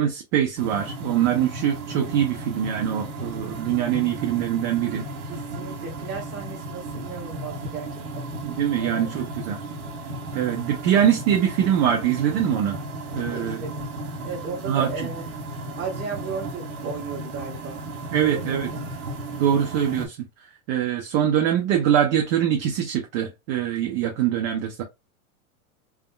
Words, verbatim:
Space var. Onların üçü çok iyi bir film yani o dünyanın en iyi filmlerinden biri. Kesinlikle. Final sahnesi nasıl inanılmazdı gerçekten. Değil mi? Yani çok güzel. Evet. The Pianist diye bir film vardı. İzledin mi onu? Ee, evet. Orada da e, Adrien Brody oynuyordu galiba. Evet, evet. Doğru söylüyorsun. Ee, son dönemde de Gladiatör'ün ikisi çıktı. Ee, yakın dönemde.